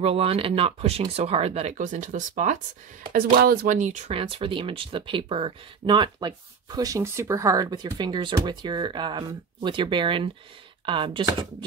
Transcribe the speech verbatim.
roll-on and not pushing so hard that it goes into the spots, as well as when you transfer the image to the paper, not like pushing super hard with your fingers or with your um, with your Baren, um, just